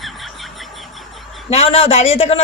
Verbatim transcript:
নাও নাও, দাঁড়িয়ে থেকো না।